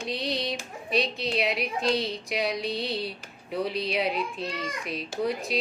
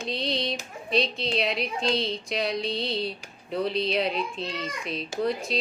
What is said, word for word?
एक अर्थी चली डोली अर्थी से कुछ